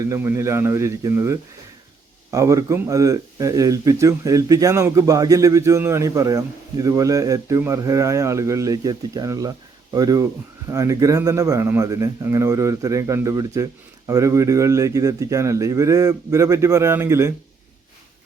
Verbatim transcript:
ഇതിൻ്റെ മുന്നിലാണ് അവരിയ്ക്കുന്നത്. അവർക്കും അത് ഏൽപ്പിച്ചു ഏൽപ്പിക്കാൻ നമുക്ക് ഭാഗ്യം ലഭിച്ചു എന്ന് വേണമെങ്കിൽ പറയാം. ഇതുപോലെ ഏറ്റവും അർഹരായ ആളുകളിലേക്ക് എത്തിക്കാനുള്ള ഒരു അനുഗ്രഹം തന്നെ വേണം അതിന്. അങ്ങനെ ഓരോരുത്തരെയും കണ്ടുപിടിച്ച് അവരെ വീടുകളിലേക്ക് ഇത് എത്തിക്കാനല്ലേ. ഇവർ ഇവരെ പറ്റി പറയുകയാണെങ്കിൽ